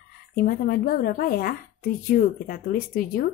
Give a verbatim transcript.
lima tambah dua berapa ya? tujuh. Kita tulis tujuh